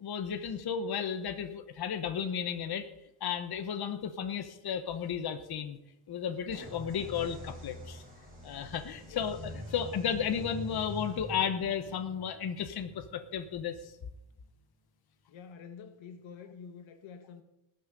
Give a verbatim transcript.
was written so well that it, it had a double meaning in it, and it was one of the funniest uh, comedies I've seen. It was a British comedy called Couplets. Uh, so, so does anyone uh, want to add uh, some uh, interesting perspective to this? Yeah, Arindam, please go ahead. You would like to add some.